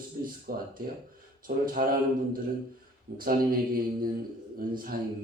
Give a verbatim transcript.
수도 있을 것 같아요. 저를 잘 아는 분들은 목사님에게 있는 은사입니다.